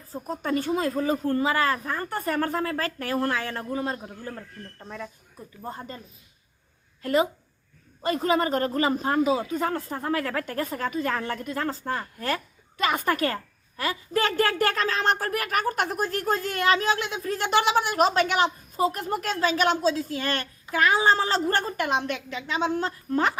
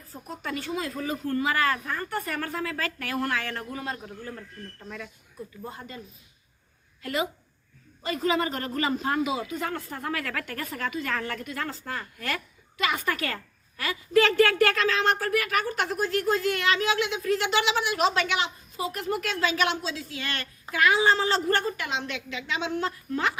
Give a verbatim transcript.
কত্তানি সময় ফুললো ফোন মারা জানতাছে আমার জামাই বাইত নাই হন আয় না গুলামার ঘরে গুলামার ফোন একটা মাইরা কইতে বহা দেন হ্যালো ওই গুলামার ঘরে গুলাম ফান্দ তুই জানাস না জামাই বাইত গেছে গা তুই জান লাগে তুই জানাস না হ্যাঁ তুই আসতা কে হ্যাঁ দেখ দেখ দেখ আমি আমার কল বিরাট রাগ করতেছে কইছি কইছি আমি ওগলে যে ফ্রিজের দরজা বন্ধ সব ভাঙ গেলাম শোকেস মোকেস ভাঙ গেলাম কই দিছি হ্যাঁ কাল আমার ঘুরা করতেলাম দেখ দেখ আমার মা